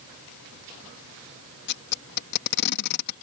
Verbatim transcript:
(no speech)